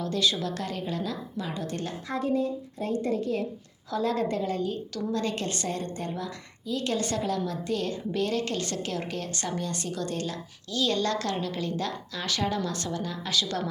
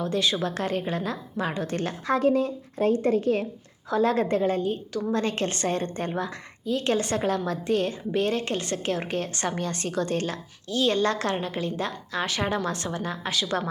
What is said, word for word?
ಯಾವುದೇ ಶುಭ ಕಾರ್ಯಗಳನ್ನು ಮಾಡೋದಿಲ್ಲ. ಹಾಗೆಯೇ ರೈತರಿಗೆ ಹೊಲ ಗದ್ದೆಗಳಲ್ಲಿ ತುಂಬಾ ಕೆಲಸ ಇರುತ್ತೆ ಅಲ್ವಾ. ಈ ಕೆಲಸಗಳ ಮಧ್ಯೆ ಬೇರೆ ಕೆಲಸಕ್ಕೆ ಅವ್ರಿಗೆ ಸಮಯ ಸಿಗೋದೇ ಇಲ್ಲ. ಈ ಎಲ್ಲ ಕಾರಣಗಳಿಂದ ಆಷಾಢ ಮಾಸವನ್ನು ಅಶುಭ